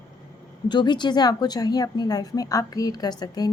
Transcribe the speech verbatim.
जो भी चीज़ें आपको चाहिए अपनी लाइफ में आप क्रिएट कर सकते हैं।